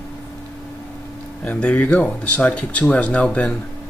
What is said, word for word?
And there you go. The Sidekick two has now been